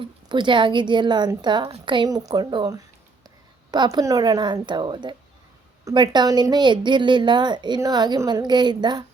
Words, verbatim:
ಪೂಜೆ ಆಗಿದೆಯಲ್ಲ ಅಂತ ಕೈ ಮುಕ್ಕೊಂಡು ಪಾಪು ನೋಡೋಣ ಅಂತ ಹೋದೆ. ಬಟ್ ಅವನಿನ್ನೂ ಎದ್ದಿರಲಿಲ್ಲ, ಇನ್ನೂ ಹಾಗೆ ಮಲಗೇ ಇದ್ದ.